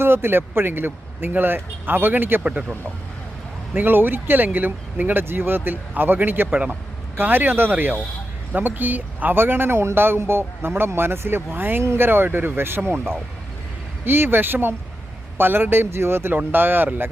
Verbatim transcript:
ജീവിതത്തിൽ എപ്പോഴെങ്കിലും നിങ്ങൾ അവഗണിക്കപ്പെട്ടിട്ടുണ്ടോ? നിങ്ങൾ ഒരിക്കലെങ്കിലും നിങ്ങളുടെ ജീവിതത്തിൽ അവഗണിക്കപ്പെടണം. കാര്യം എന്താണെന്നറിയാമോ? നമുക്ക് ഈ അവഗണന ഉണ്ടാകുമ്പോൾ നമ്മുടെ മനസ്സിൽ ഭയങ്കരമായിട്ടൊരു വിഷമം ഉണ്ടാവും. ഈ വിഷമം പലരുടെയും ജീവിതത്തിൽ ഉണ്ടാകാറില്ല.